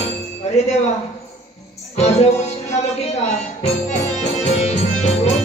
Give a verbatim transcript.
अरे देवा, माझा उशीर झालो की काय?